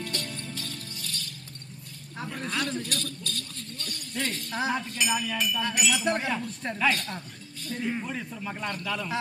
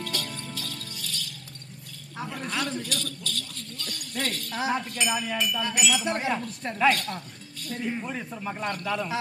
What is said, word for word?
நாட்டுக்கு ராணியா இருந்தாலும் மக்களா இருந்தாலும்